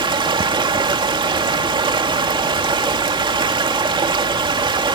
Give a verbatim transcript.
(no speech)